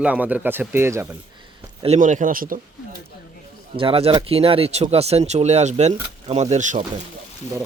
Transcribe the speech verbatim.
আমাদের কাছে পেয়ে যাবেন। লিমন এখানে আসো তো, যারা যারা কেনার ইচ্ছুক আছেন চলে আসবেন আমাদের শপে। ধরো